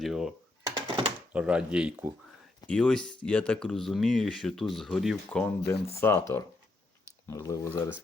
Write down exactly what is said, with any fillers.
його радійку. І ось я так розумію, що тут згорів конденсатор. Можливо, зараз